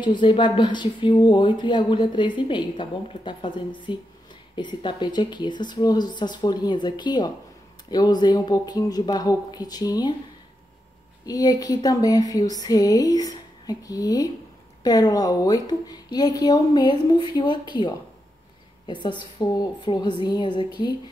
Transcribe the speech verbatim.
Usei barbante fio oito e agulha três e meio, tá bom? Pra tá fazendo esse, esse tapete aqui. Essas flores, essas folhinhas aqui, ó, eu usei um pouquinho de barroco que tinha. E aqui também é fio seis, aqui, pérola oito. E aqui é o mesmo fio aqui, ó. Essas florzinhas aqui